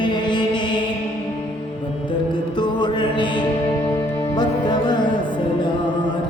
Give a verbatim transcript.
பக்தர்க்கு தோழனே பக்தவசலார்